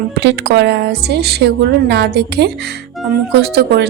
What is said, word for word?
complete করা আছে সেগুলো না দেখে মুখস্থ করে